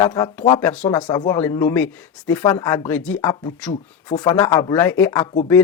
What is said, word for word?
trois personnes, à savoir les nommés Stéphane Agredi, Apouchou, Fofana Aboulaye et Akobe